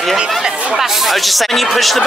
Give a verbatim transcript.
Yeah. I was just saying, when you push the